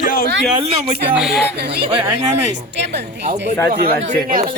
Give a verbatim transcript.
ક્યાં ક્યાં મજા આવે. સાચી વાત છે.